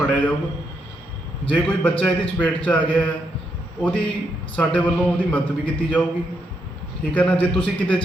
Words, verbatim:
ਫੜਿਆ ਜਾਊਗਾ। ਜੇ ਕੋਈ ਬੱਚਾ ਇਹਦੀ ਚਪੇਟ 'ਚ ਆ ਗਿਆ ਉਹਦੀ ਸਾਡੇ ਵੱਲੋਂ ਉਹਦੀ ਮਦਦ ਵੀ ਕੀਤੀ ਜਾਊਗੀ, ਠੀਕ ਹੈ ਨਾ। ਜੇ ਤੁਸੀਂ ਕਿਤੇ